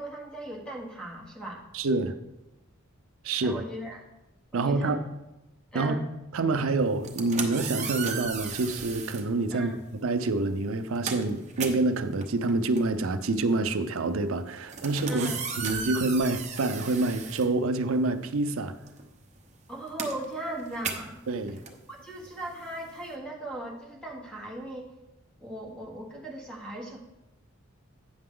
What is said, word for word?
因为他们家有蛋挞，是吧？是是，那我觉得，我然后他，觉得，然后嗯，他们还有，你你能想象得到吗？其实可能你在美嗯，国待久了，你会发现那边的肯德基，他们就卖炸鸡，就卖薯条，对吧？但是国内的肯德基会卖饭，会卖粥，而且会卖披萨。哦，这样子啊。对，我就知道他他有那个就是蛋挞，因为我我我哥哥的小孩小